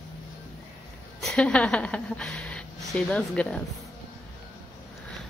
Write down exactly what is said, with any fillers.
Cheio das graças.